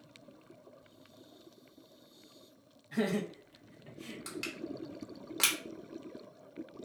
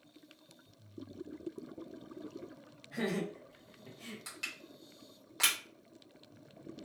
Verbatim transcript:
(no speech)